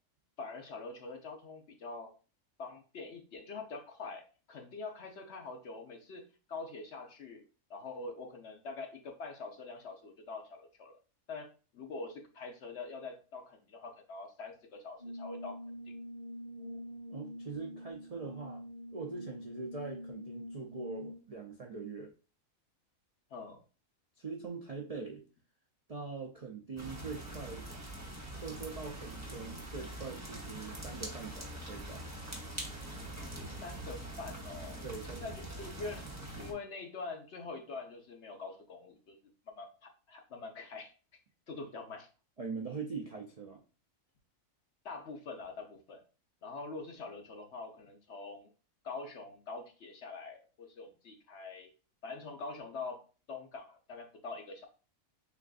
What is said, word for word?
反而小琉球的交通比较方便一点，就它比较快，肯定要开车开好久。我每次高铁下去，然后我可能大概一个半小时、两小时我就到小琉球了。但如果我是开车要要再到垦丁的话，可能要三四个小时才会到垦丁。哦，其实开车的话，我之前其实在垦丁住过两三个月，嗯，其实从台北到垦丁最快，或者说到垦丁最快其实三个半小时可以到。三个半哦，对，那就是因为因为那一段最后一段就是没有高速公路，就是慢慢开慢慢开，速度比较慢。啊，你们都会自己开车吗？大部分啊，大部分。然后如果是小琉球的话，我可能从高雄高铁下来，或是我们自己开，反正从高雄到东港大概不到一个小时。